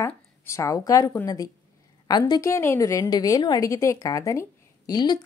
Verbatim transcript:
షావుకారుకున్నది. అందుకే నేను రెండు వేలు అడిగితే కాదని ఇల్లు